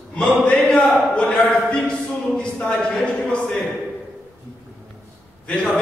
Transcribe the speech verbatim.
Mantenha o olhar fixo no que está diante de você. Veja bem.